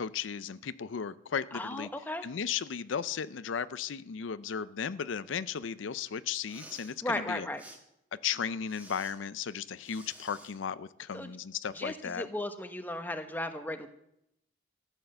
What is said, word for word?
coaches and people who are quite Oh, literally okay. initially they'll sit in the driver's seat and you observe them, but then eventually they'll switch seats and it's going to Right, be right, a, right. a training environment. So just a huge parking lot with So j- cones and stuff like just as it that. was when you learned how to drive a regular